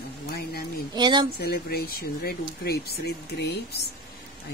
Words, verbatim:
Wine namin. Yan ang celebration. Red grapes. Red grapes.